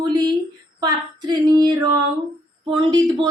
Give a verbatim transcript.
তুলি পাত্রে নিয়ে রং পণ্ডিত